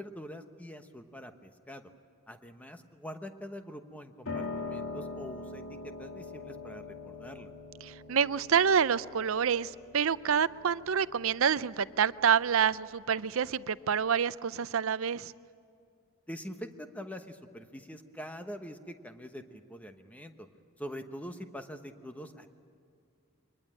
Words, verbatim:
verduras y azul para pescado. Además, guarda cada grupo en compartimentos o usa etiquetas visibles para recordarlo. Me gusta lo de los colores, pero ¿cada cuánto recomiendas desinfectar tablas o superficies si preparo varias cosas a la vez? Desinfecta tablas y superficies cada vez que cambies de tipo de alimento, sobre todo si pasas de crudos a